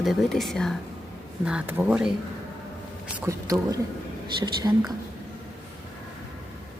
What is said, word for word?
дивитися на твори, скульптури Шевченка.